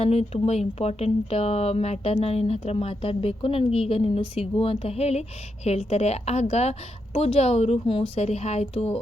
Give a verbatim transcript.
ನಾನು ತುಂಬ ಇಂಪಾರ್ಟೆಂಟ್ ಮ್ಯಾಟರ್ನ ನಿನ್ನ ಹತ್ರ ಮಾತಾಡಬೇಕು, ನನಗೀಗ ನೀನು ಸಿಗು ಅಂತ ಹೇಳಿ ಹೇಳ್ತಾರೆ. ಆಗ ಪೂಜಾ ಅವರು ಹ್ಞೂ ಸರಿ ಆಯಿತು